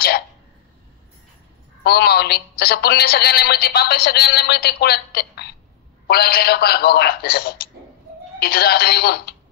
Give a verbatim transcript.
हो माऊली, तसं पुण्य सगळ्यांना मिळते, पाप सगळ्यांना मिळते, कुळात ते कुळातल्या लोकांना भोगावं लागते सगळं. इथं जातं निघून